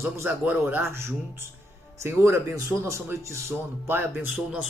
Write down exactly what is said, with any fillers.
Vamos agora orar juntos. Senhor, abençoa nossa noite de sono. Pai, abençoa o nosso